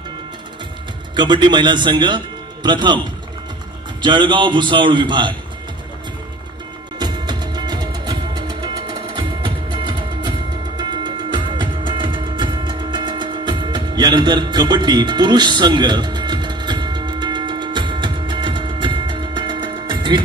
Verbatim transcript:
कबड्डी महिला संघ प्रथम जळगाव भुसावळ विभाग। यानंतर कबड्डी पुरुष संघ